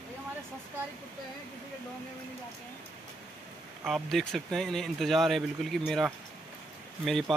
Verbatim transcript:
ये हमारे संस्कारी कुत्ते हैं, किसी के डोंगे में नहीं जाते हैं। आप देख सकते हैं इन्हें इंतज़ार है बिल्कुल कि मेरा मेरे पास